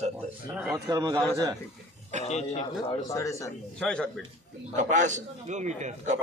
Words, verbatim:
पाँच क्रम में गाड़ से साढ़े सात साढ़े सात फीट कपास दो मीटर।